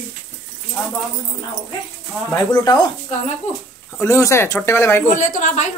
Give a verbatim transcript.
भाई को लुटाओ, कहना को छोटे वाले भाई को ले तो भाई